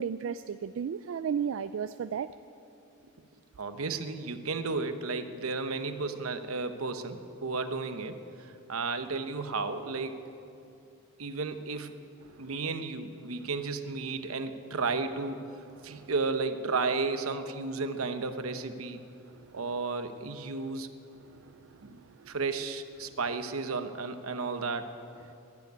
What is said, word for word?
Interesting. Do you have any ideas for that? Obviously, you can do it. Like there are many personal uh, person who are doing it. I'll tell you how. Like even if me and you, we can just meet and try to f- uh, like try some fusion kind of recipe or use fresh spices on and, and all that.